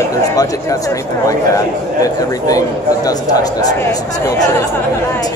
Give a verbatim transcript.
there's budget cuts or anything like that, that everything that doesn't touch the schools and skilled trades will be continued.